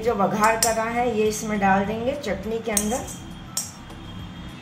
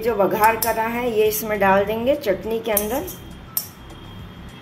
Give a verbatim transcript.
जो बघार करा है ये इसमें डाल देंगे चटनी के अंदर।